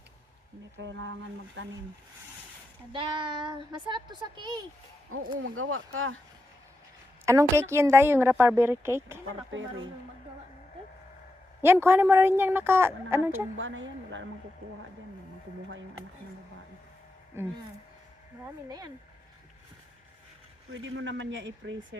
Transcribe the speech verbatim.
Hindi kailangan magtanim. Tada! Masarap to sa cake. Oo, magawa ka. Anong cake yun daw? Yung raspberry cake? Raspberry. Yan, kuhanin mo rin yung naka, wala ano dyan? Tumba na yan, wala namang kukuha dyan. Kumuha yung anak ng babae. Mm. Mm. Marami na yan. Pwede mo naman niya i-freezer.